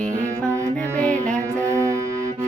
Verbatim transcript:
वान बेलाचं